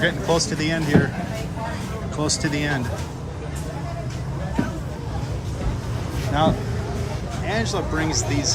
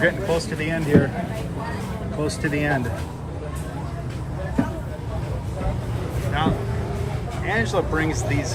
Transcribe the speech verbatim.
Getting close to the end here. Close to the end. Now, Angela brings these